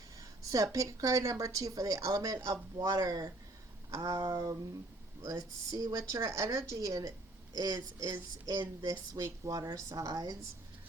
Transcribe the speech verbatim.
So pick a card number two for the element of water. Um, let's see what your energy in, is is in this week, water signs.